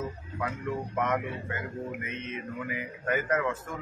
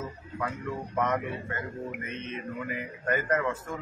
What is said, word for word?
పండ్లు, పాలు, పెరుగు, నెయ్యి, నూనె తదితర వస్తువులు